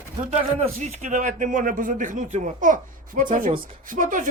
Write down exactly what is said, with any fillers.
Тут навіть на свічки давати не можна, бо задихнуться можна. О, шматочок, шматочок